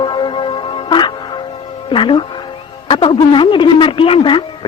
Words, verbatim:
Oh, lalu apa hubungannya dengan Mardian, Bang?